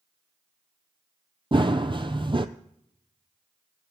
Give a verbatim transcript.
(no speech)